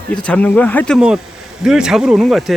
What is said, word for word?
이도 잡는 거야? 하여튼 뭐 늘 잡으러 오는 것 같아.